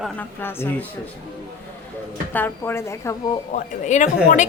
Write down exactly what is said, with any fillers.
Rana plaza. তারপরে দেখাবো এরকম অনেক